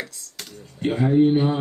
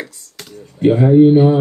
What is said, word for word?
Yo, how do you know